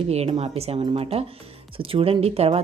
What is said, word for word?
వేయడం ఆపేసామన్నమాట. సో చూడండి తర్వాత